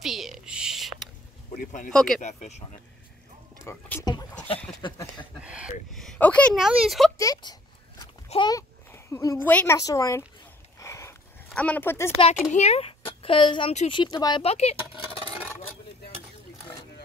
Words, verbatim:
fish. What are you planning to hook do it. with that fish, Hunter? Fuck. Oh my gosh. Okay, now that he's hooked it, home. Wait, Master Ryan. I'm gonna put this back in here because I'm too cheap to buy a bucket.